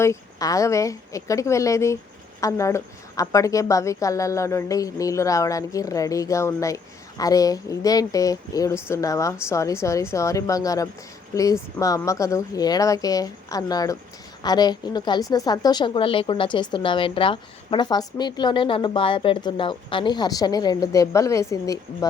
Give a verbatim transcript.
ఆగవే, ఎక్కడికి వెళ్ళేది అన్నాడు. అప్పటికే భవి కళ్ళల్లో నుండి నీళ్లు రావడానికి రెడీగా ఉన్నాయి. అరే ఇదేంటే ఏడుస్తున్నావా? సారీ సారీ సారీ బంగారం, ప్లీజ్ మా అమ్మ కదూ, ఏడవకే అన్నాడు. అరే నిన్ను కలిసిన సంతోషం కూడా లేకుండా చేస్తున్నావేంట్రా, మన ఫస్ట్ మీట్లోనే నన్ను బాధ పెడుతున్నావు అని హర్షని రెండు దెబ్బలు వేసింది.